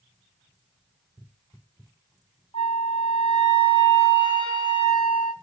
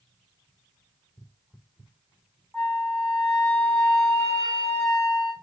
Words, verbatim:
(no speech)